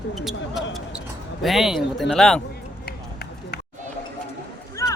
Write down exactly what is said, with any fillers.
Bang, buti na lang.